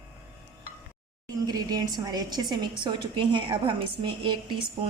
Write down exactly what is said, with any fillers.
Ingredients हमारे अच्छे से मिक्स हो चुके हैं। अब हम इसमें एक टीस्पून